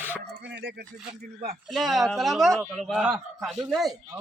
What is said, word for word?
Kalau ba? Kalau ba? Kalau ba? Kado na eh.